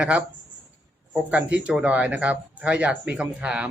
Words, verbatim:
นะครับพบกันที่โจดอยนะครับถ้าอยากมีคำถาม